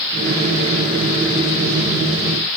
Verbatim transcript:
(no speech)